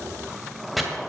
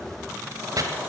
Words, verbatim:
(no speech)